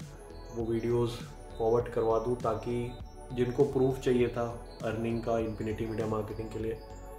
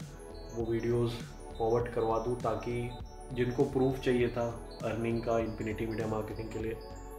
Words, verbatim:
वो videos forward करवा दूँ ताकि जिनको प्रूफ चाहिए था अर्निंग का इन्फिनिटी मीडिया मार्केटिंग के लिए